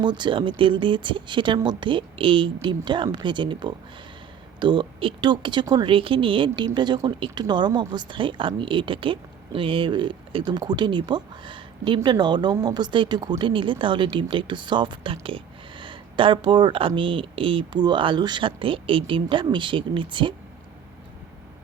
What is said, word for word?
চামচ আমি তেল দিয়েছি, সেটার মধ্যে এই ডিমটা আমি ভেজে নেব। তো একটু কিছুক্ষণ রেখে নিয়ে ডিমটা যখন একটু নরম অবস্থায় আমি এটাকে একদম ঘুটে নিব। ডিমটা নরম অবস্থায় একটু ঘুটে নিলে তাহলে ডিমটা একটু সফট থাকে। তারপর আমি এই পুরো আলুর সাথে এই ডিমটা মিশিয়ে নিচ্ছি।